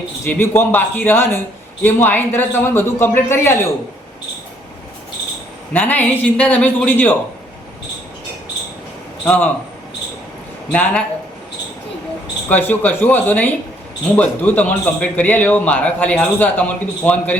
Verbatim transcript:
જે બી કોમ બાકી રહે ને એ હું આવીને તરત તમને બધું કમ્પ્લીટ કરી આલ્યો. ના ના એની ચિંતા તમે છોડી દો. હા હા ના ના કશું કશું વાંધો નહીં, હું બધું તમને કમ્પ્લીટ કરી આલ્યો. મારા ખાલી હાલું છે તમને કીધું ફોન કરી